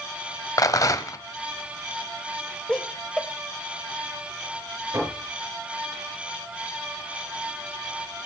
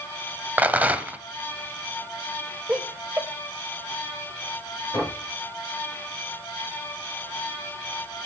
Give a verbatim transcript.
(no speech)